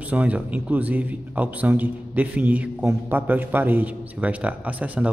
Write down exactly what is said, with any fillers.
opções, ó, inclusive a opção de definir como papel de parede. Você vai estar acessando a